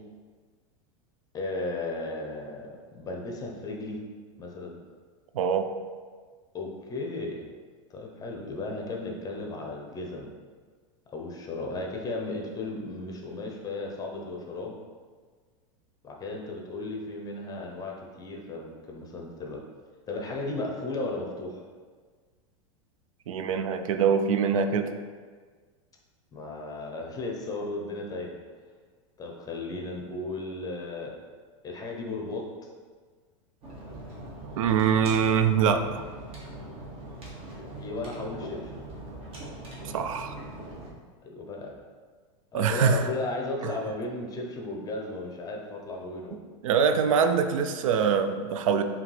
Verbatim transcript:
آه بلبسها في رجلي مثلا. اه. اوكي. طيب حلو، يبقى احنا كده بنتكلم على الجزم او الشراب. انا كده كده انت بتقول مش قماش فهي صعبة تبقى شراب. بعد كده انت بتقول لي في منها انواع كتير، فممكن مثلا تبقى. طب الحاجة دي مقفولة ولا مفتوحة؟ في منها كده وفي منها كده. ما لسه برضه الدنيا تايهة. طب خلينا نقول آه، الحاجة دي برباط. مم لا. يبقى انا هقول شبشب. صح. ايوه بقى. اصل انا كده عايز اطلع ما بين شبشب والجزمة، مش عارف اطلع ما بينهم. يعني أنا كان عندك لسه محاولة